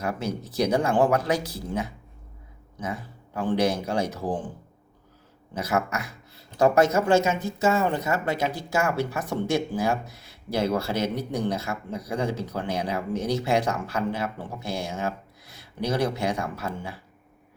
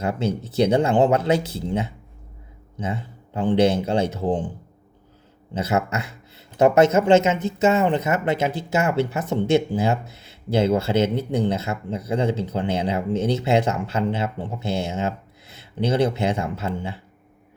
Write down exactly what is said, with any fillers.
ครับเขียนด้านหลังว่าวัดไร่ขิงนะนะทองแดงกระไหลทองนะครับอ่ะต่อไปครับรายการที่เก้านะครับรายการที่เก้าเป็นพระสมเด็จนะครับใหญ่กว่าคะแนนนิดนึงนะครับก็น่าจะเป็นคะแนนนะครับอันนี้แพร สามพัน นะครับหลวงพ่อแพรนะครับอันนี้เขาเรียกแพร สามพัน นะ